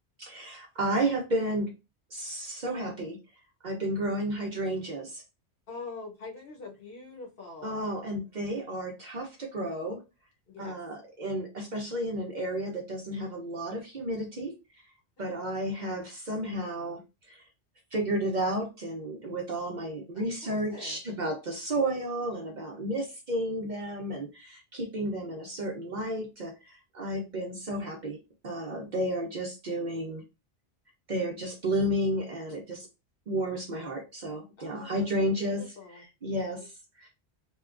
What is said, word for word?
I have been so happy. I've been growing hydrangeas. Oh, hydrangeas are beautiful. Oh, and they are tough to grow, uh, Yes. in especially in an area that doesn't have a lot of humidity, but Uh-huh. I have somehow figured it out and with all my research Fantastic. about the soil and about misting them and keeping them in a certain light, uh, I've been so happy. Uh, they are just doing they are just blooming and it just warms my heart. So, yeah, Oh, hydrangeas, beautiful. yes.